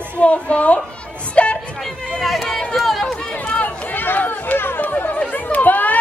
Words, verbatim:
Słowo start!